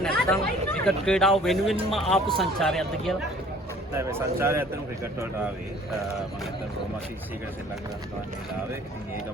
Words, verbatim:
Cricket क्रीडा वेनुवेन आप संचार Nah, sancara itu kita ketahui, mengenai informasi sih kita sedang melakukan ini. Ini juga